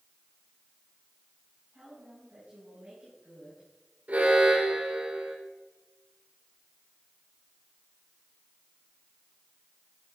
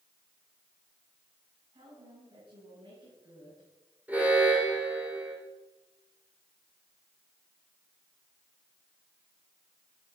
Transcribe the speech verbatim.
Tell them that you will make it good.